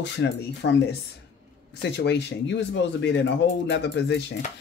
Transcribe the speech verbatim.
emotionally from this situation. You were supposed to be in a whole nother position.